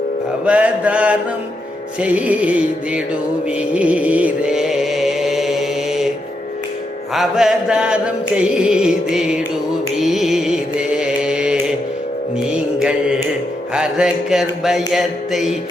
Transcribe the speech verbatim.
அவதாரம் செய்திடுவீரே, அவதாரம் செய்திடுவீரே, நீங்கள் அரக்கர் பயத்தை